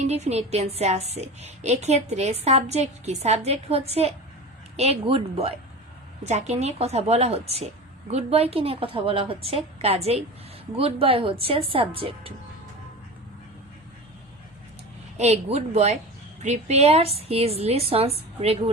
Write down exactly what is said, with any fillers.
Indefinite টেন্সে আছে। এক্ষেত্রে সাবজেক্ট কি? সাবজেক্ট হচ্ছে এ গুড বয়, যাকে নিয়ে কথা বলা হচ্ছে। গুড বয়কে নিয়ে কথা বলা হচ্ছে, কাজেই গুড বয় হচ্ছে subject. A good boy prepares his লিসন্স regularly.